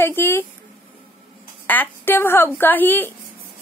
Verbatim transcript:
कि active hub का ही